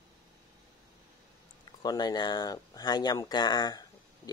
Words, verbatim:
con này là hai mươi lăm K